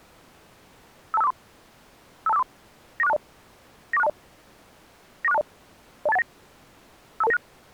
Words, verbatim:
(no speech)